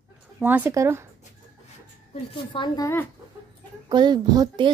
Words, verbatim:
वहाँ से करो। कल तूफान था ना, कल बहुत तेज